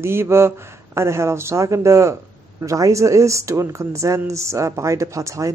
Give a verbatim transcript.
Liebe eine herausragende Reise ist und Konsens äh, beide Parteien